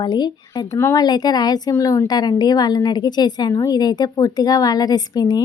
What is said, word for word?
పెద్దమ్మ వాళ్ళు అయితే రాయలసీమలో ఉంటారండి. వాళ్ళని అడిగి చేశాను. ఇదైతే పూర్తిగా వాళ్ళ రెసిపీనే.